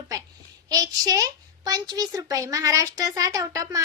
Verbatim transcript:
रुपये, एकशे पंचवीस रुपये. महाराष्ट्र साठ आउट ऑफ